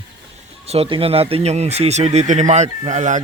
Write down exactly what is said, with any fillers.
So tingnan natin yung sisiw dito ni Mark na alaga.